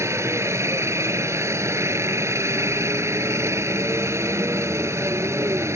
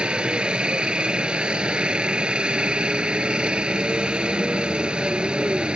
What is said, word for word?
(no speech)